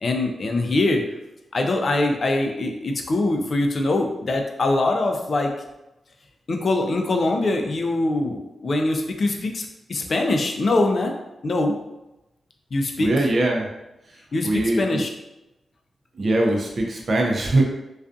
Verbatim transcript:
and and here I don't I I it's cool for you to know that a lot of like in Col- in Colombia, you when you speak you speak S- Spanish. No, no, no. You speak Yeah, yeah. you speak We Spanish. yeah we speak Spanish.